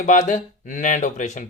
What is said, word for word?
बाद NAND operation